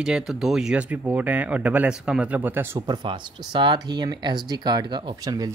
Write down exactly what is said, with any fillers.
जाए तो दो यूएसबी पोर्ट हैं और डबल एस का मतलब होता है सुपर फास्ट। साथ ही हमें एसडी कार्ड का ऑप्शन मिल